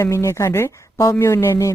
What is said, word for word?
မိနစ်ခန့်တွင်ပေါမြို့နယ်နှင့်